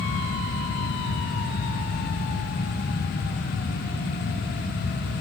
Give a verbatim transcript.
(no speech)